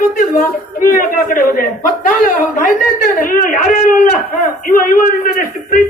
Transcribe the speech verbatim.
ಗೊತ್ತಿಲ್ವಾ? ನೀ ಯಾಕೆ ಆ ಕಡೆ ಹೋದೆ? ಯಾರ್ಯಾರು ಅಲ್ಲ ಇವ ಇವನಿಂದ ಎಷ್ಟು ಪ್ರೀತಿ